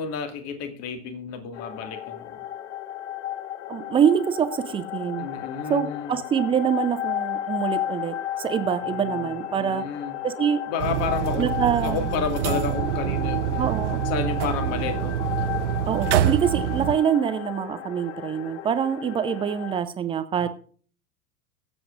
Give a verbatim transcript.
Mo nakikita yung craving na bumabalik yung Um, mahilig kasi ako sa chicken. So, Mm. posible naman akong umulit ulit sa iba, iba naman para Hmm. kasi Baka parang makum naka makumpara mo talaga kung kanino yung Oo. saan yung parang mali 'no? Oo, hindi kasi nakailan na rin naman kaming try nun, parang iba-iba yung lasa niya kahit